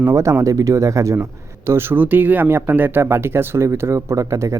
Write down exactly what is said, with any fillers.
ধন্যবাদ আমাদের ভিডিও দেখার জন্য। তো শুরুতেই আমি আপনাদের একটা বাটিকা সোলের ভিতরে প্রোডাক্টটা দেখা